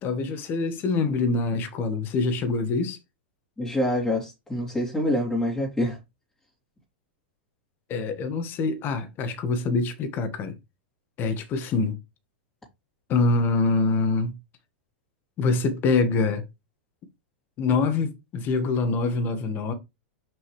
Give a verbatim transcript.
Talvez você se lembre na escola. Você já chegou a ver isso? Já, já. Não sei se eu me lembro, mas já vi. É, eu não sei. Ah, acho que eu vou saber te explicar, cara. É tipo assim. ahn, Você pega nove vírgula novecentos e noventa e nove.